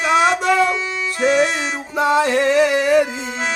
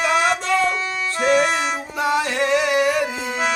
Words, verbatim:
সেই রূপ না হেরি